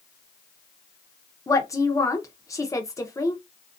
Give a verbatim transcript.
"What do you want?" she said stiffly.